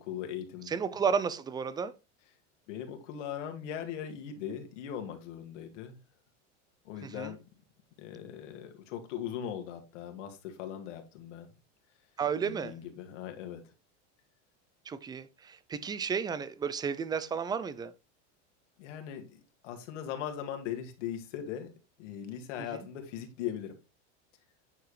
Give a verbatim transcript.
okul ve eğitim. Senin okulla aran nasıldı bu arada? Benim okulla aram yer yer iyiydi. İyi olmak zorundaydı. O Hı hı. yüzden, eee, çok da uzun oldu hatta. Master falan da yaptım ben. A, öyle mi? Bildiğin gibi. Ay, evet. Çok iyi. Peki şey, hani, böyle sevdiğin ders falan var mıydı? Yani, aslında zaman zaman deriş değişse de, eee, lise Hı hı. hayatında fizik diyebilirim.